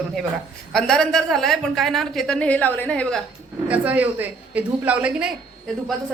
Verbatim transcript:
हे बघा अंधार अंधार झालाय पण काय ना चैतन्य हे लावलंय ना हे बघा त्याचं हे होतंय हे धूप लावलं की नाही ते धुपाचं